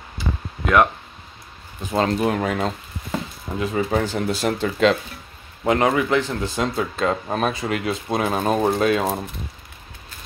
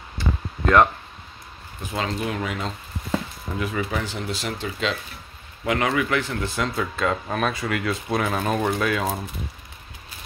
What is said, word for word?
Yeah, that's what I'm doing right now. I'm just replacing the center cap. Well, not replacing the center cap. I'm actually just putting an overlay on them.